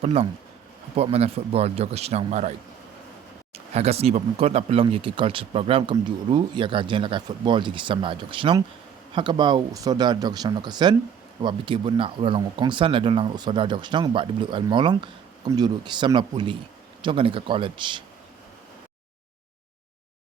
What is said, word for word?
pelong apa mana football joga senang marai hagas ni bapun kot apelong yaki culture program kam juru ya ka jen la football jiki sama joga senang hakabau soda joga senang kasen wa biki buna ulang kongsan la don lang soda joga senang ba di blue al maulong kam juru kisam la puli joga ni ka college